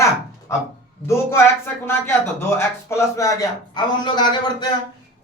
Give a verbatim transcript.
अब दो को x से गुना किया तो दो एक्स प्लस में आ गया। अब हम लोग आगे बढ़ते हैं,